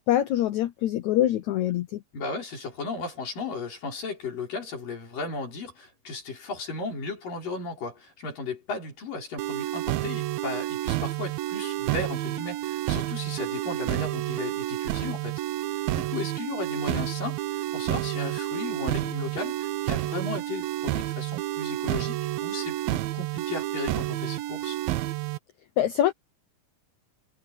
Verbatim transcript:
pas toujours dire plus écologique en réalité. Bah, ouais, c'est surprenant. Moi, franchement, heu, je pensais que local, ça voulait vraiment dire que c'était forcément mieux pour l'environnement, quoi. Je m'attendais pas du tout à ce qu'un produit importé, il pa il puisse parfois être «plus vert» entre guillemets, surtout si ça dépend de la manière dont il a été cultivé, en fait. Du coup, est-ce qu'il y aurait des moyens simples pour savoir si un fruit ou un légume local qui a vraiment été produit de façon plus écologique ou c'est plutôt compliqué à repérer quand on fait ses courses? Bah, c'est vrai